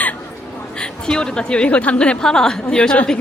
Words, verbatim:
디올이다 디올. 이거 당근에 팔아. 디올 쇼핑.